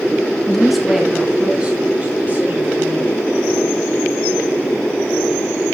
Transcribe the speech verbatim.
This way,